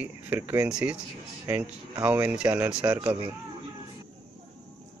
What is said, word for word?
frequencies and how many channels are coming.